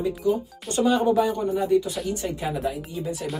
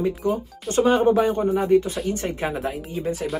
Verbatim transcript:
ko. So sa mga kababayan ko na na dito sa inside Canada and even sa iba't